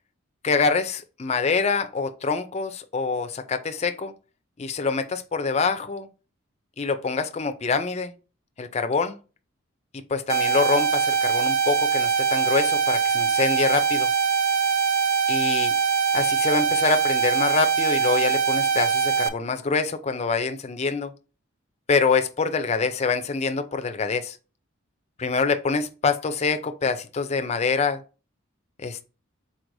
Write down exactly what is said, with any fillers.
Que agarres madera o troncos o zacate seco y se lo metas por debajo y lo pongas como pirámide, el carbón, y pues también lo rompas el carbón un poco, que no esté tan grueso para que se incendie rápido. Y así se va a empezar a prender más rápido y luego ya le pones pedazos de carbón más grueso cuando vaya encendiendo. Pero es por delgadez, se va encendiendo por delgadez. Primero le pones pasto seco, pedacitos de madera, es